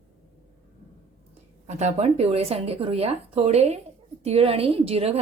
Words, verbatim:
आता आपण पिवळे सांडगे करूया. थोडे तीळ आणि जिरं